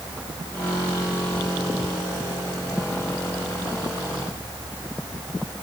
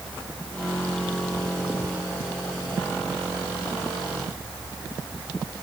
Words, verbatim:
(no speech)